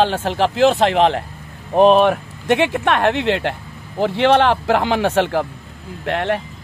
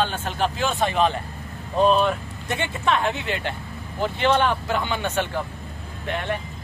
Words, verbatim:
नस्ल का प्योर साहिवाल है और देखिए कितना हैवी वेट है। और ये वाला ब्राह्मण नस्ल का बैल है।